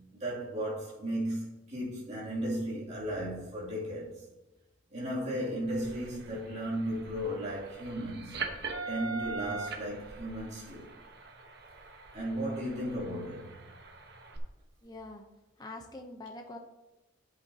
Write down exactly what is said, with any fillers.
That what makes keeps an industry alive for decades. In a way, industries that learn to grow like humans tend to last like humans too. And what do you think about it? Yeah, asking Barack